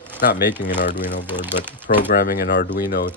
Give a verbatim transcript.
not making an Arduino board, but programming an Arduino